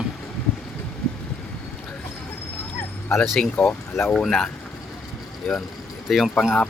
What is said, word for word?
alas singko, alauna. Yun. Ito yung pang-apat